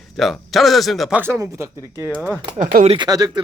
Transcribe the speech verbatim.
자, 잘하셨습니다. 박수 한번 부탁드릴게요. 우리 가족들